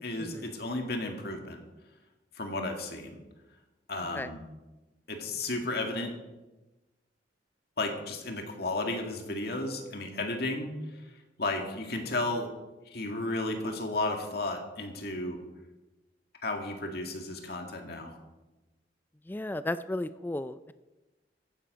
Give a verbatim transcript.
is Mhm. it's only been improvement from what I've seen. Okay. Um, it's super evident, like, just in the quality of his videos and the editing. Like, you can tell he really puts a lot of thought into how he produces his content now. Yeah, that's really cool.